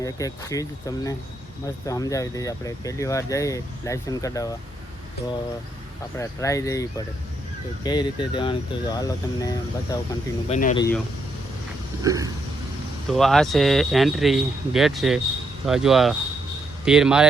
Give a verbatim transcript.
એક એક ચીજ તમને મસ્ત સમજાવી દઈએ. આપણે પહેલી વાર જઈએ લાયસન્સ કઢાવવા તો આપણે ટ્રાય દેવી પડે તો કઈ રીતે દેવાનું, તો હાલો તમને બતાવો, કન્ટિન્યુ બનાવી રહ્યો. તો આ છે એન્ટ્રી ગેટ છે. તો હજુ આ તીર મારે